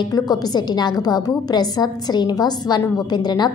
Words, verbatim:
నాయకులు కొప్పిశెట్టి నాగబాబు, ప్రసాద్, శ్రీనివాస్, వనం ఉపేంద్రనాథ్,